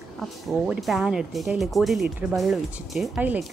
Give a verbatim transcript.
അപ്പോൾ ഒരു പാൻ എടുത്തിട്ട് അതിലേക്ക് ഒരു ലിറ്റർ വെള്ളം ഒഴിച്ചിട്ട് അതിലേക്ക്